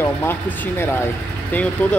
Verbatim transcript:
O Marcos Chinerai. Tenho toda